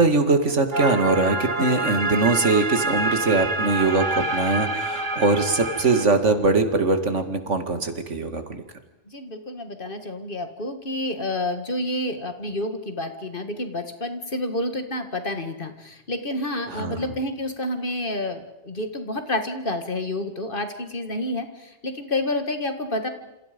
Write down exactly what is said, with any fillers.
योगा के साथ क्या अनुभव रहा है? कितने अ, दिनों से, किस उम्र से आपने योगा को अपनाया और सबसे ज़्यादा बड़े परिवर्तन आपने कौन-कौन से देखे योगा को लेकर? जी, बिल्कुल, मैं बताना चाहूँगी आपको कि अ, जो ये आपने योग की बात की ना, देखिए बचपन से मैं बोलूँ तो इतना पता नहीं था। लेकिन हाँ अ, मतलब हाँ, कहें कि उसका हमें अ, ये तो बहुत प्राचीन काल से है योग तो, आज की चीज़ नहीं है। लेकिन कई बार होता है कि आपको पता